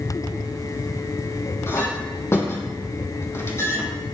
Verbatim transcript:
(no speech)